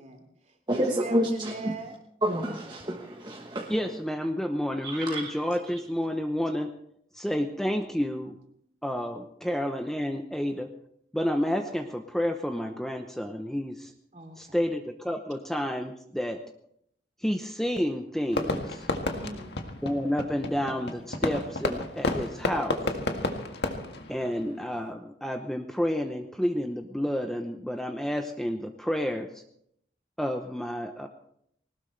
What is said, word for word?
Good morning, Jeanette. Yes, ma'am. Good morning. Really enjoyed this morning. Want to say thank you, uh, Carolyn and Ada. But I'm asking for prayer for my grandson. He's Oh, stated a couple of times that he's seeing things going up and down the steps in, at his house. And uh, I've been praying and pleading the blood, and but I'm asking the prayers of my uh,